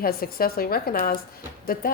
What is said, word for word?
has successfully recognized that that